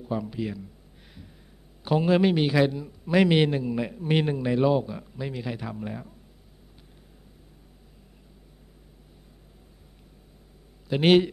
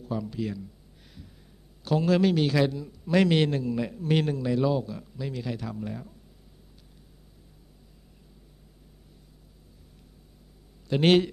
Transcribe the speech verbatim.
ความเพียรคงไม่มีใครไม่มีหนึ่งมีหนึ่งในโลกอ่ะไม่มีใครทำแล้วแต่นี้